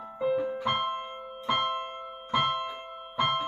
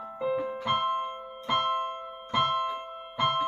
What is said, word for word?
(no speech)